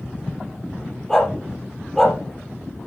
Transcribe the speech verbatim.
(no speech)